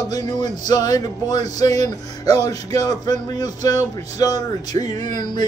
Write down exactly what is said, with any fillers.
They knew inside the boy saying, Alex, you gotta fend for yourself. He started cheating on me.